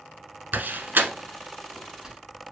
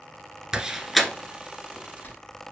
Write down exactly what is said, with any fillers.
(no speech)